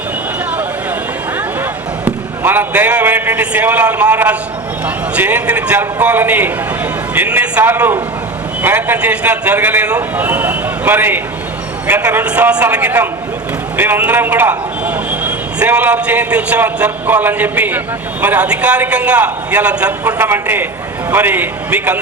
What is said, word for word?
మన దైవమైనటువంటి సేవలాల్ మహారాజ్ జయంతిని జరుపుకోవాలని ఎన్నిసార్లు ప్రయత్నం చేసినా జరగలేదు. మరి గత రెండు సంవత్సరాల క్రితం మేమందరం కూడా సేవలాల్ జయంతి ఉత్సవాలు జరుపుకోవాలని చెప్పి మరి అధికారికంగా ఇలా జరుపుకుంటామంటే మరి మీకు